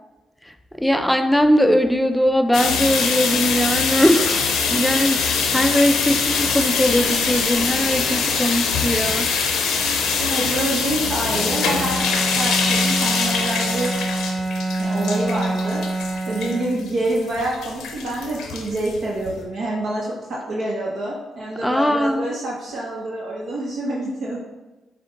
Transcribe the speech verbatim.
Ya annem de ölüyordu ona, ben de ölüyordum yani. Yani her hareketi komik oluyordu çocuğum. Her hareketi komikti ya. Böyle büyük aile olayı vardı. Dediğim gibi G'yi bayağı komikti. Ben de D J'yi seviyordum ya. Hem bana çok tatlı geliyordu. Hem de böyle biraz böyle şapşaldı. O yüzden hoşuma gidiyordu.